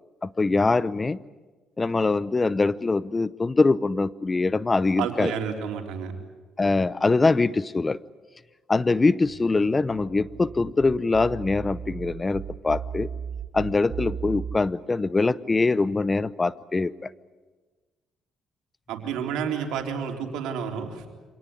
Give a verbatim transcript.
அப்ப யாருமே நம்மள வந்து அந்த இடத்துல வந்து தொந்தரவு பண்ணக்கூடிய இடமா அது ஆட்கள் இருக்காது. யாரும் இருக்க மாட்டாங்க. அதுதான் வீட்டு சூழல். அந்த வீட்டு சூழல்ல நமக்கு எப்ப தொந்தரவு இல்லாத நேரம் அப்படிங்கிற நேரத்த பார்த்து, அந்த இடத்துல போய் உட்கார்ந்துட்டு அந்த விளக்கையே ரொம்ப நேரம் பார்த்துட்டே இருப்பேன். அப்படி ரொம்ப நேரம் நீங்க பார்த்தீங்கன்னா, உங்களுக்கு தூக்கம் தானே வரும்.